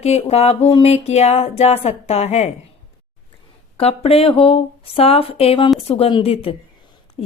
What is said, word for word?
के काबू में किया जा सकता है। कपड़े हो साफ एवं सुगंधित।